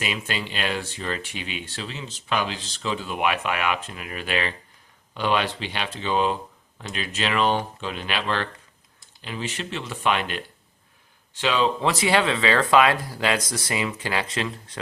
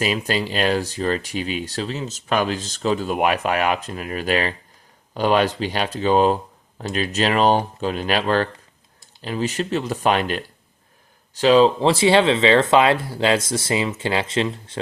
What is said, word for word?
same thing as your T V. So we can just probably just go to the Wi-Fi option under there. Otherwise, we have to go under General, go to Network, and we should be able to find it. So once you have it verified, that's the same connection. So